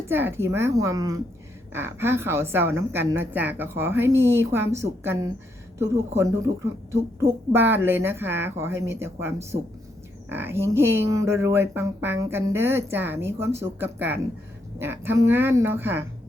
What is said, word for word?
จ้าที่มาห่วมอ่าผ้าขาวเสาน้ำกันนะจ้าก็ขอให้มีความสุขกันทุกๆคนทุกๆทุกๆบ้านเลยนะคะขอให้มีแต่ความสุขอ่าเฮงๆรวยๆปังๆกันเด้อจ้ามีความสุขกับการอ่าทำงานเนาะค่ะ